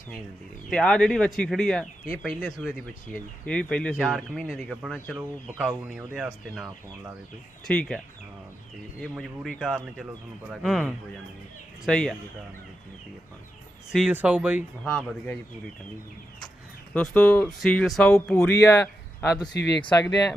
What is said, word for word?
ਨਹੀਂ ਦਿੰਦੀ ਰਹੀ। ਤੇ ਆ ਜਿਹੜੀ ਵੱਛੀ ਖੜੀ ਆ ਇਹ ਪਹਿਲੇ ਸੂਏ ਦੀ ਵੱਛੀ ਹੈ ਜੀ। ਇਹ ਵੀ ਪਹਿਲੇ ਸੂਏ ਚਾਰ ਮਹੀਨੇ ਦੀ ਗੱਭਣਾ। ਚਲੋ ਬਕਾਊ ਨਹੀਂ ਉਹਦੇ ਵਾਸਤੇ ਨਾ ਪਾਉਣ ਲਾਵੇ ਕੋਈ। ਠੀਕ ਹੈ। ਹਾਂ ਤੇ ਇਹ ਮਜਬੂਰੀ ਕਾਰਨ ਚਲੋ ਤੁਹਾਨੂੰ ਪਤਾ ਕਿ ਹੋ ਜਾਂਦੀ ਹੈ। ਸਹੀ ਹੈ। ਸੀਲ ਸਾਊ ਬਈ ਹਾਂ ਵਧੀਆ ਜੀ ਪੂਰੀ ਠੰਡੀ ਜੀ। ਦੋਸਤੋ ਸੀਲ ਸਾਊ ਪੂਰੀ ਆ ਆ ਤੁਸੀਂ ਵੇਖ ਸਕਦੇ ਆ।